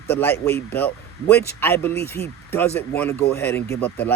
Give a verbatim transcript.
the lightweight belt, which I believe he doesn't want to go ahead and give up the light.